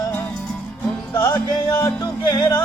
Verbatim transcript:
ਹੁੰਦਾ ਗਿਆ ਟੁੰਗੇਰਾ